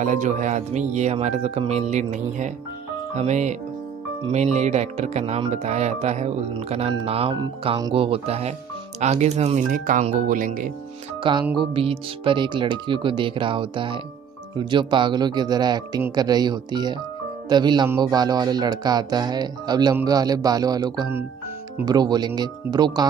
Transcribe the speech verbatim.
वाला जो है आदमी, ये हमारे तो का मेन लीड नहीं है। हमें मेन लीड एक्टर का नाम बताया जाता है, उनका नाम नाम कांगो होता है। आगे से हम इन्हें कांगो बोलेंगे। कांगो बीच पर एक लड़की को देख रहा होता है जो पागलों की तरह एक्टिंग कर रही होती है। तभी लंबे बालों वाले लड़का आता है। अब लंबे वाले बालों वालों को हम ब्रो बोलेंगे। ब्रो